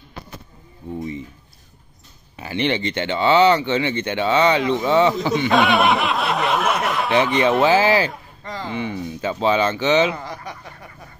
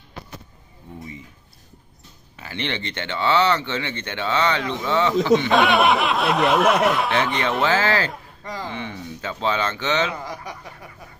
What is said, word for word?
Ui. Ha, ni lagi tak ada orang ke? Ni lagi tak ada ah. Look lah. Lagi awal. Hmm, tak apa lah, Uncle.